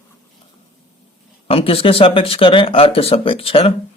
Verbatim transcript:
हम किसके सापेक्ष कर रहे हैं, आर के सापेक्ष, है ना।